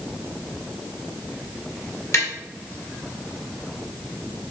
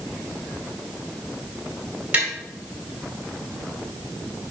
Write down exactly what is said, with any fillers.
(no speech)